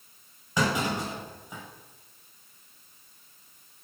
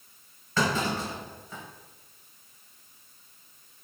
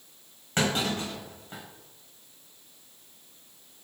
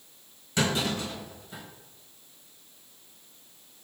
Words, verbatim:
(no speech)